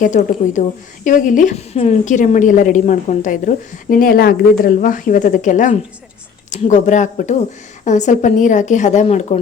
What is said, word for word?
ತೋಟಕ್ಕೆ ಹೋಯ್ತು. ಇವಾಗ ಇಲ್ಲಿ ಕೀರೆ ಮಡಿ ಎಲ್ಲ ರೆಡಿ ಮಾಡ್ಕೊತಾ ಇದ್ರು. ನಿನ್ನೆ ಎಲ್ಲ ಅಗ್ದಿದ್ರಲ್ವ, ಇವತ್ತು ಅದಕ್ಕೆಲ್ಲ ಗೊಬ್ಬರ ಹಾಕ್ಬಿಟ್ಟು ಸ್ವಲ್ಪ ನೀರು ಹಾಕಿ ಹದ ಮಾಡ್ಕೊಂಡು